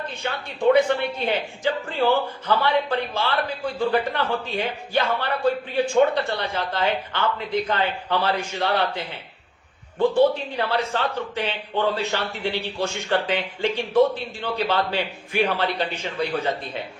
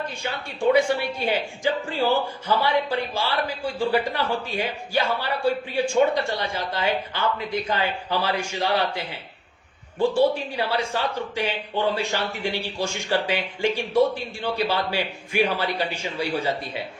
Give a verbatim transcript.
की शांति थोड़े समय की है। जब प्रियो हमारे परिवार में कोई दुर्घटना होती है या हमारा कोई प्रिय छोड़कर चला जाता है, आपने देखा है हमारे रिश्तेदार आते हैं, वो दो तीन दिन हमारे साथ रुकते हैं और हमें शांति देने की कोशिश करते हैं, लेकिन दो तीन दिनों के बाद में फिर हमारी कंडीशन वही हो जाती है।